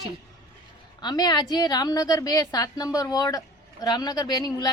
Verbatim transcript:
અમે આજે રામનગર બે સાત નંબર વોર્ડ રામનગર બે ની મુલાકાત